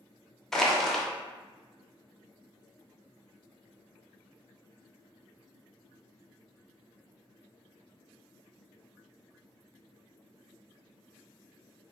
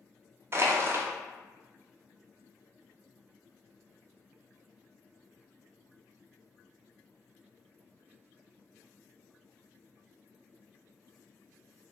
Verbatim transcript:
(no speech)